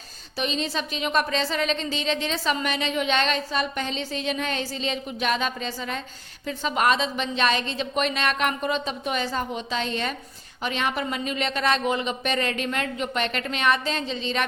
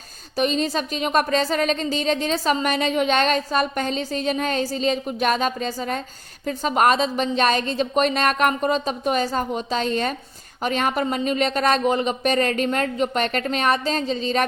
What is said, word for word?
तो इन्हीं सब चीज़ों का प्रेशर है, लेकिन धीरे धीरे सब मैनेज हो जाएगा। इस साल पहली सीजन है इसीलिए कुछ ज़्यादा प्रेशर है, फिर सब आदत बन जाएगी। जब कोई नया काम करो तब तो ऐसा होता ही है। और यहाँ पर मन्नू लेकर आए गोलगप्पे रेडीमेड जो पैकेट में आते हैं, जलजीरा